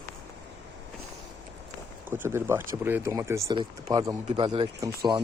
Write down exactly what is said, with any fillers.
Koca bir bahçe, buraya domatesler ekti, pardon biberler ektim, soğan